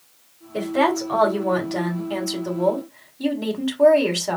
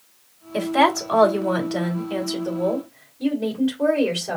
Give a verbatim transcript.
"If that's all you want done," answered the wolf, "you needn't worry yourself.